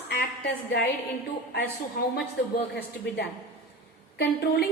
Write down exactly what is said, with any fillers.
act as guide into as to how much the work has to be done. Controlling